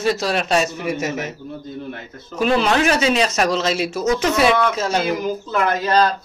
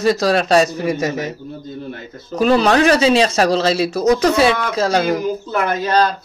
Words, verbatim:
যে তোর একটা এক্সপেরিয়েন্স আছে কোনো মানুষ আছে নি এক ছাগল খাইলি তো অত ফ্যাট লাগবে মুখ লাগাইয়া